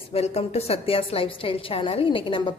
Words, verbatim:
Welcome to Satya's Lifestyle channel. இன்னைக்கு நம்ம